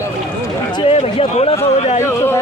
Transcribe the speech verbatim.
भैया थोड़ा सा हो जाए।